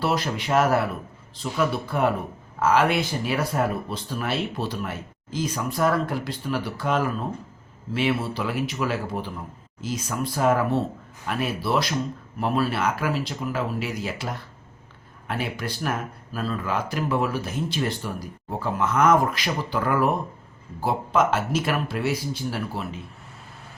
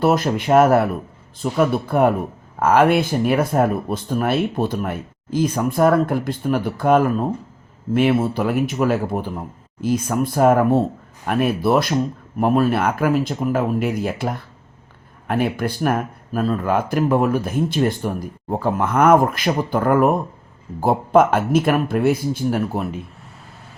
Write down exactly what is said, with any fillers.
సంతోష విషాదాలు, సుఖ దుఃఖాలు, ఆవేశ నీరసాలు వస్తున్నాయి పోతున్నాయి. ఈ సంసారం కల్పిస్తున్న దుఃఖాలను మేము తొలగించుకోలేకపోతున్నాం. ఈ సంసారము అనే దోషం మమ్మల్ని ఆక్రమించకుండా ఉండేది ఎట్లా అనే ప్రశ్న నన్ను రాత్రింబవళ్ళు దహించి వేస్తోంది. ఒక మహావృక్షపు తొర్రలో గొప్ప అగ్నికణం ప్రవేశించిందనుకోండి.